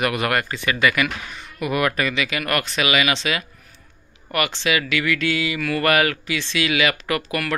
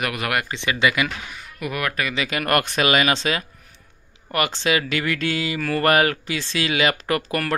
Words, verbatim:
ঝকঝকা একটি সেট দেখেন, উপরটাকে দেখেন অক্সের লাইন আছে। অক্সের ডিভিডি, মোবাইল, পিসি, ল্যাপটপ, কম্পিউটার